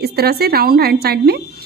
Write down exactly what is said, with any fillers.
इस तरह से राउंड हैंड साइड में